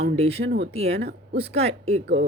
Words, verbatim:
foundation होती है ना, उसका एक